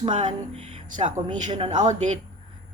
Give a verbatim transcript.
man sa Commission on Audit